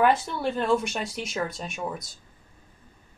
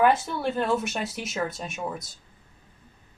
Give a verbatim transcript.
I still live in oversized t-shirts and shorts.